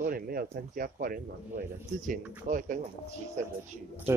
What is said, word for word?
多年没有参加跨年晚会了，之前都会跟我们齐声的去。对。